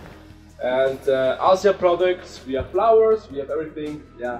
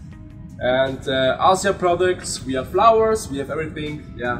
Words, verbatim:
And uh, Asia products, we have flowers, we have everything. Yeah,